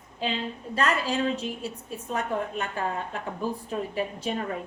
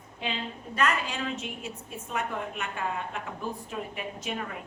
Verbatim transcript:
and that energy, it's it's like a like a like a booster that generates